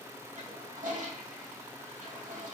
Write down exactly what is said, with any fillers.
(no speech)